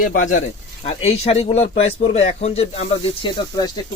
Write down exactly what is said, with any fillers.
বাজারে। আর এই শাড়িগুলোর প্রাইস পড়বে এখন যে আমরা দিচ্ছি এটার প্রাইসটা একটু